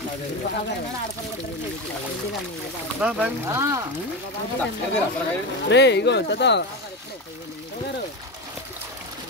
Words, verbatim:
రే ఇగో తాత